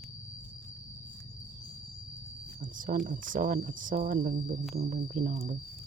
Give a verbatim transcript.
อ่อนซ่อนอ่อนซ่อนอ่อนซ่อนเบิ่งเบิ่งเบิ่งเบิ่งพี่น้องเบิ่ง